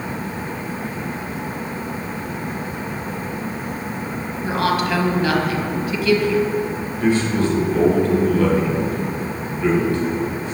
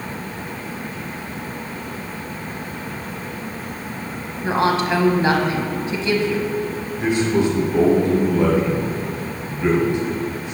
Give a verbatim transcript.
Your aunt owned nothing to give you. This was the golden legend built